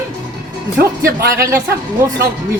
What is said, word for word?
Yok diye bayraklasak o salmıyor.